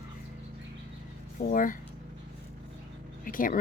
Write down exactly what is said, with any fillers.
four. I can't remember.